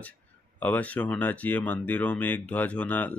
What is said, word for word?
अवश्य होना चाहिए। मंदिरों में एक ध्वज होना